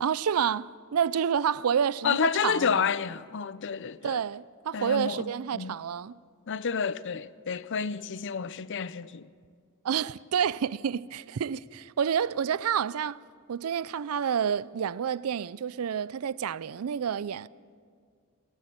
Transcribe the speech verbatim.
啊，是吗？那就是说他活跃的时间哦，他真的久而已。哦，对对对，对，他活跃的时间太长了。那这个对，得亏你提醒我是电视剧。呃，对，我觉得，我觉得他好像，我最近看他的演过的电影，就是他在贾玲那个演